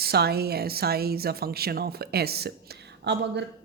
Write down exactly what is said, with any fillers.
साई है, Sai is a function of S. अब अगर